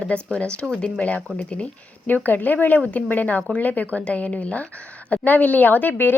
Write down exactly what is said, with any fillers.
ಅರ್ಧ ಸ್ಪೂನಷ್ಟು ಉದ್ದಿನಬೇಳೆ ಹಾಕ್ಕೊಂಡಿದ್ದೀನಿ. ನೀವು ಕಡಲೆಬೇಳೆ ಉದ್ದಿನಬೇಳೆನ ಹಾಕೊಳ್ಳೇಬೇಕು ಅಂತ ಏನೂ ಇಲ್ಲ. ನಾವಿಲ್ಲಿ ಯಾವುದೇ ಬೇರೆ